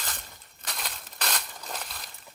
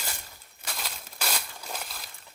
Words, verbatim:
(no speech)